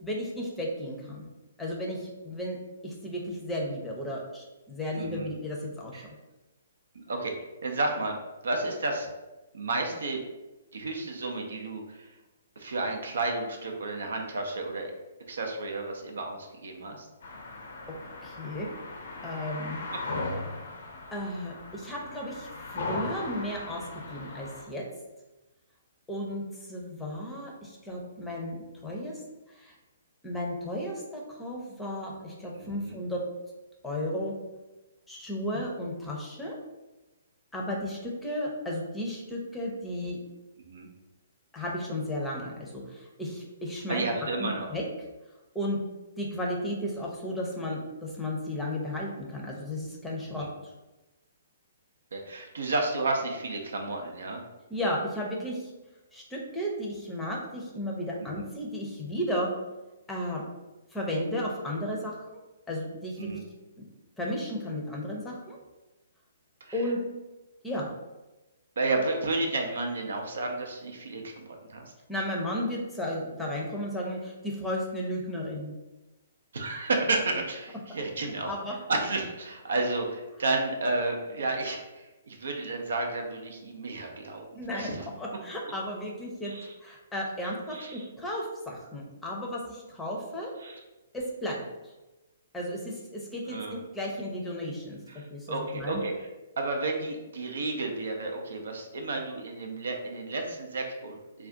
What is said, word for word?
Wenn ich nicht weggehen kann. Also, wenn ich wenn ich sie wirklich sehr liebe oder sch sehr liebe, wie Mhm. wie das jetzt ausschaut. Okay, dann sag mal, was ist das meiste die höchste Summe, die du für ein Kleidungsstück oder 'ne Handtasche oder Accessory oder was immer ausgegeben hast? Okay, ähm, äh, ich habe, glaube ich, früher mehr ausgegeben als jetzt. Und zwar, ich glaube, mein teuerst mein teuerster Kauf war, ich glaube, Mhm. fünfhundert Euro Schuhe und Tasche. Aber die Stücke also die Stücke, die Mhm. habe ich schon sehr lange. Also, ich ich Ja, schmeiße die hast du immer noch. weg und die Qualität ist auch so, dass man dass man sie lange behalten kann. Also, das ist kein Mhm. Schrott. Äh, du sagst, du hast nicht viele Klamotten, ja? Ja, ich habe wirklich Stücke, die ich mag, die ich immer wieder Mhm. anziehe, die ich wieder, äh, verwende auf andere Sachen, also die ich Mhm. wirklich vermischen kann mit anderen Sachen. Und ja. Na ja, wür würde dein Mann denn auch sagen, dass du nicht viele Klamotten hast? Na, mein Mann wird sa da reinkommen und sagen: „Die Frau ist 'ne Lügnerin.“ Ja, genau. Aber Also also, dann, äh, ja, ich ich würde dann sagen, dann würde ich ihm mehr glauben, weißt Nein, du? aber aber wirklich jetzt, äh, ernsthaft, ich kaufe Sachen, aber was ich kaufe, es bleibt. Also, es ist es geht jetzt Äh. nicht gleich in die Donations, verstehst du, was ich Okay, meine? okay. Aber wenn die die Regel wäre, okay, was immer du in dem le in den letzten sechs o